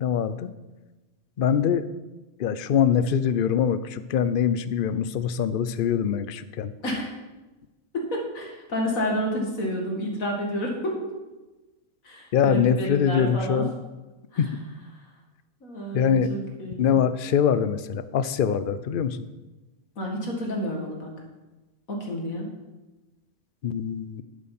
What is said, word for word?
Ne vardı? Ben de ya şu an nefret ediyorum ama küçükken neymiş bilmiyorum. Mustafa Sandal'ı seviyordum ben küçükken. Ben de Serdar Ortaç'ı seviyordum, itiraf ediyorum. Ya Böyle nefret biberiler ediyorum şu falan. an. Ay, Yani çok iyi. ne var? Şey vardı mesela. Asya vardı, hatırlıyor musun? Ha, hiç hatırlamıyorum onu bak. O kimdi ya? Hmm.